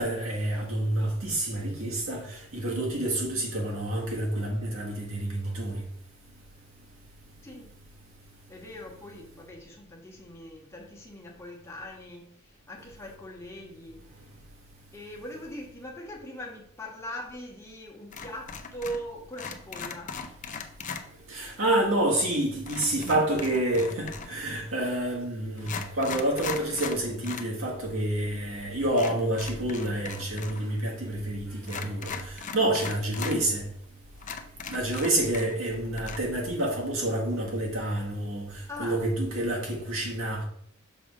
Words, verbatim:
eh, ad un'altissima richiesta, i prodotti del sud si trovano anche tranquillamente tramite dei rivenditori. Sì, è vero, poi vabbè ci sono tantissimi, tantissimi napoletani, anche fra i colleghi. E volevo dirti, ma perché prima mi parlavi di un piatto con la cipolla? Ah no, sì, ti dissi il fatto che ehm, quando l'altra volta ci siamo sentiti, il fatto che io amo la cipolla e c'è uno dei miei piatti preferiti che avevo. No, c'è la genovese. La genovese che è un'alternativa al famoso ragù napoletano, quello che Ah, tu che, la, che cucina